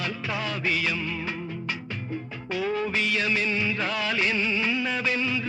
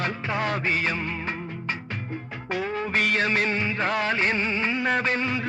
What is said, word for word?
காவியம் ஓவியம் என்றால் என்னவென்று